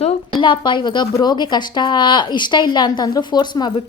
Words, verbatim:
ಅಲ್ಲ ಅಪ್ಪ ಇವಾಗ ಬ್ರೋಗೆ ಕಷ್ಟ ಇಷ್ಟ ಇಲ್ಲ ಅಂತಂದ್ರು ಫೋರ್ಸ್ ಮಾಡಿಬಿಟ್ಟು